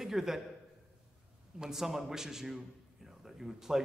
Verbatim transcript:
figure that when someone wishes you, you know, that you would play